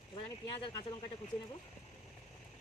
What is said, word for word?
এবার আমি পেঁয়াজ আর কাঁচা লঙ্কাটা কুচিয়ে নেব।